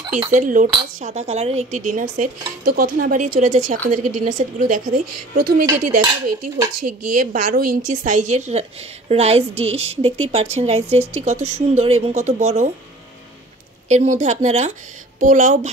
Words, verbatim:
পিসের লোটাস সাদা কালারের একটি ডিনার সেট। তো কথা না বাড়িয়ে চলে যাচ্ছে আপনাদেরকে ডিনার সেটগুলো দেখা দেয়। প্রথমে যেটি দেখাবো এটি হচ্ছে গিয়ে বারো ইঞ্চি সাইজের রাইস ডিশ। দেখতেই পাচ্ছেন রাইস ডিশটি কত সুন্দর এবং কত বড়। এর মধ্যে আপনারা পোলাও